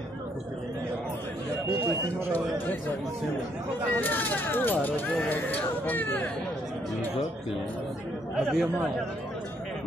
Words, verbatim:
Exato. Havia mal.